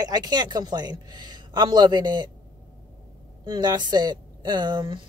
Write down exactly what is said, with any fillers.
I can't complain. I'm loving it. And that's it. Um,